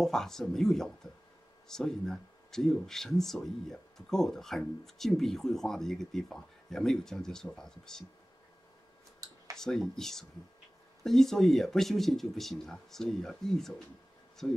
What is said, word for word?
佛法是没有有的，所以呢，只有神所意也不够的，很金碧辉煌的一个地方，也没有讲解说法是不行的。所以一所意，那一所意也不修行就不行啊，所以要一所意。